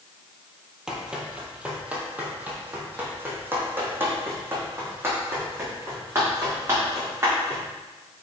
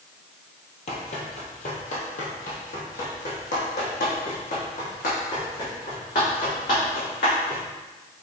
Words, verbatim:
(no speech)